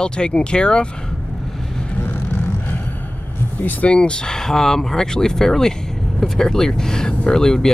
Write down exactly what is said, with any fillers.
well taken care of. These things um, are actually fairly, fairly, fairly would be